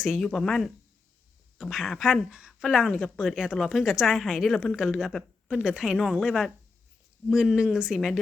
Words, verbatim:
สีอยู่ประมาณกับหาพันฝรั่งนี่ก็เปิดแอร์ตลอดเพิ่นกระจายให้ได้แล้วเพิ่นก็เหลือแบบเพิ่นก็ให้น้องเลยว่าหมื่นหนึ่งสิแม่